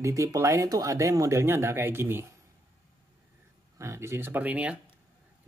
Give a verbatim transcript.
Di tipe lain itu ada yang modelnya ada kayak gini. Nah, di sini seperti ini ya.